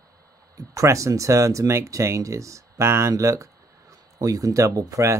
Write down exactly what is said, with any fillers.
press and turn to make changes. Band, look. Or you can double press.